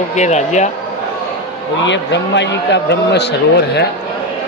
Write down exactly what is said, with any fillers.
के राजा। और ये ब्रह्मा जी का ब्रह्म सरोवर है।